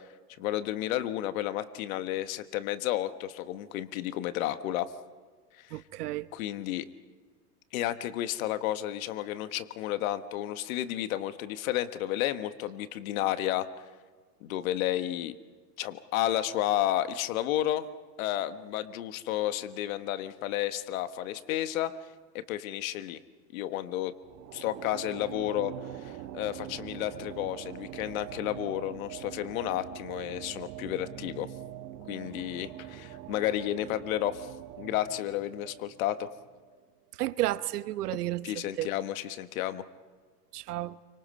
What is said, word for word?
Cioè, vado a dormire a luna, poi la mattina alle sette e mezza, otto sto comunque in piedi come Dracula. Ok. Quindi è anche questa la cosa, diciamo, che non ci accomuna tanto, uno stile di vita molto differente dove lei è molto abitudinaria, dove lei, diciamo, ha la sua- il suo lavoro, eh, va giusto se deve andare in palestra a fare spesa e poi finisce lì. Io quando sto a casa e lavoro, eh, faccio mille altre cose, il weekend anche lavoro, non sto fermo un attimo e sono più iperattivo. Quindi magari gliene parlerò. Grazie per avermi ascoltato. E grazie, figurati, Ci grazie a te. sentiamo, ci sentiamo. Ciao.